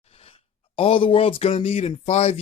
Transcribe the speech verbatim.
All the world's gonna need in five